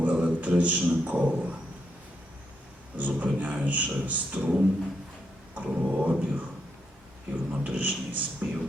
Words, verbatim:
електричне коло, зупиняючи струм, кровообіг і внутрішній спів.